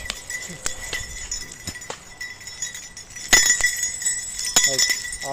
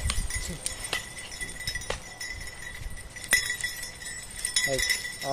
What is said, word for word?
Like